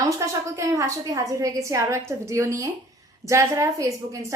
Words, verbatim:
নমস্কার সকলকে, আমি ভাস্বতী হাজির হয়ে গেছি আরো একটা ভিডিও নিয়ে। যারা যারা ফেসবুক